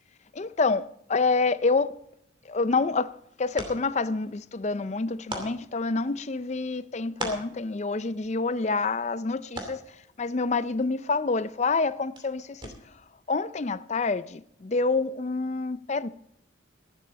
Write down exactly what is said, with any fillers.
Então, é, eu, eu não. Quer dizer, eu tô numa fase estudando muito ultimamente, então eu não tive tempo ontem e hoje de olhar as notícias, mas meu marido me falou, ele falou, ah, aconteceu isso, isso, isso. Ontem à tarde deu um pé